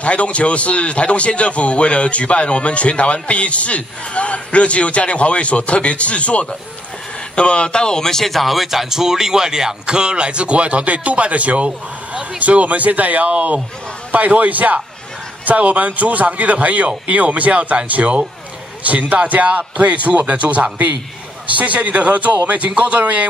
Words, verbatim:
台东球是台东县政府为了举办我们全台湾第一次热气球嘉年华会所特别制作的。那么待会我们现场还会展出另外两颗来自国外团队督办的球，所以我们现在也要拜托一下，在我们主场地的朋友，因为我们现在要展球，请大家退出我们的主场地。谢谢你的合作，我们已经工作人员。